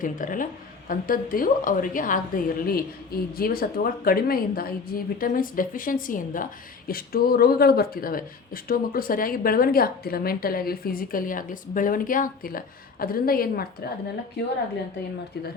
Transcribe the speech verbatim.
ತಿಂತಾರಲ್ಲ ಅಂಥದ್ದು ಅವರಿಗೆ ಆಗದೆ ಇರಲಿ. ಈ ಜೀವಸತ್ವಗಳ ಕಡಿಮೆಯಿಂದ, ಈ ಜಿ ವಿಟಮಿನ್ಸ್ ಡೆಫಿಷಿಯನ್ಸಿಯಿಂದ ಎಷ್ಟೋ ರೋಗಗಳು ಬರ್ತಿದ್ದಾವೆ. ಎಷ್ಟೋ ಮಕ್ಕಳು ಸರಿಯಾಗಿ ಬೆಳವಣಿಗೆ ಆಗ್ತಿಲ್ಲ, ಮೆಂಟಲಿ ಆಗಲಿ ಫಿಸಿಕಲಿ ಆಗಲಿ ಬೆಳವಣಿಗೆ ಆಗ್ತಿಲ್ಲ. ಅದರಿಂದ ಏನು ಮಾಡ್ತಾರೆ, ಅದನ್ನೆಲ್ಲ ಕ್ಯೂರ್ ಆಗಲಿ ಅಂತ ಏನು ಮಾಡ್ತಿದ್ದಾರೆ